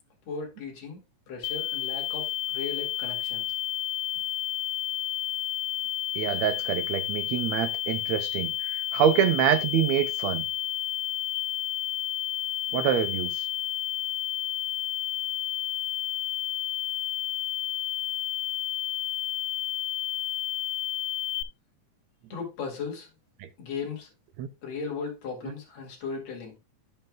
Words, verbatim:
Poor teaching, pressure, and lack of real life connections. Yeah, that's correct. Like making math interesting. How can math be made fun? What are your views? Through puzzles, Like, games, mhm. real world problems, and storytelling.